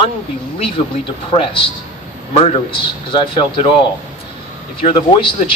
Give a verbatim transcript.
unbelievably depressed, murderous, because I felt it all. If you're the voice of the